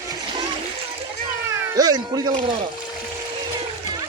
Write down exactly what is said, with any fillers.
ஏய் குடிக்கலாம் வரடா